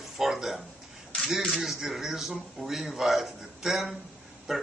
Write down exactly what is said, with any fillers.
for them. This is the reason we invited the ten